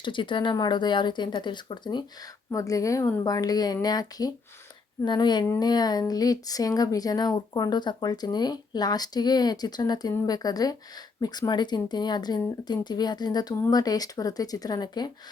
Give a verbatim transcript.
ಇಷ್ಟು ಚಿತ್ರಾನ್ನ ಮಾಡೋದು ಯಾವ ರೀತಿ ಅಂತ ತಿಳಿಸ್ಕೊಡ್ತೀನಿ. ಮೊದಲಿಗೆ ಒಂದು ಬಾಣಲಿಗೆ ಎಣ್ಣೆ ಹಾಕಿ ನಾನು ಎಣ್ಣೆಯಲ್ಲಿ ಶೇಂಗಾ ಬೀಜನ ಹುರ್ಕೊಂಡು ತಗೊಳ್ತೀನಿ. ಲಾಸ್ಟಿಗೆ ಚಿತ್ರಾನ್ನ ತಿನ್ನಬೇಕಾದ್ರೆ ಮಿಕ್ಸ್ ಮಾಡಿ ತಿಂತೀನಿ ಅದರಿಂದ ತಿಂತೀವಿ ಅದರಿಂದ ತುಂಬ ಟೇಸ್ಟ್ ಬರುತ್ತೆ ಚಿತ್ರಾನ್ನಕ್ಕೆ.